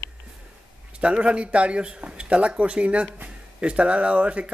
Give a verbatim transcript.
Están los sanitarios, está la cocina, está la lavadora de